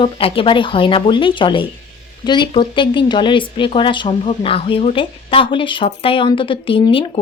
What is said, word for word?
একেবারে হয় না বললেই চলে। যদি প্রত্যেক দিন জলের স্প্রে করা সম্ভব না হয়ে ওঠে তাহলে সপ্তাহে অন্তত তিন দিন